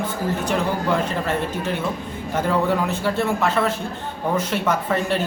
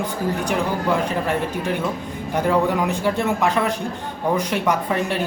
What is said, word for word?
school teacher হোক বা সেটা প্রাইভেট টিউটারই হোক, তাদের অবদান অনস্বীকার্য এবং পাশাপাশি অবশ্যই পাথফাইন্ডার